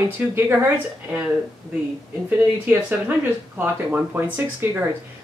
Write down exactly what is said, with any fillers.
two gigahertz, and the Infinity T F seven hundred is clocked at one point six gigahertz.